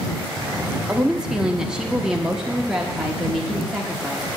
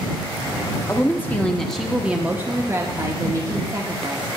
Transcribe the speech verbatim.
A woman's feeling that she will be emotionally gratified by making a sacrifice